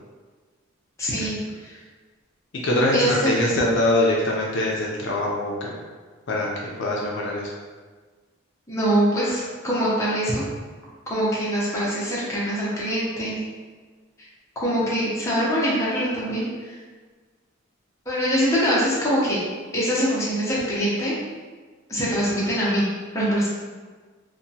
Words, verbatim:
Sí, ¿Y qué otras ese, estrategias te han dado directamente desde el trabajo que- para que puedas mejorar eso? no, pues como tal eso, como que las frases cercanas al cliente, como que saber manejarlo también. Pero yo siento que a veces como que esas emociones del cliente se transmiten a mí. Por ejemplo,